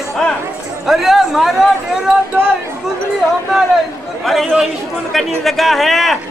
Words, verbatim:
अरे मारो डेरो तो स्कूल हमारा। अरे यो स्कूल कनी जगह है।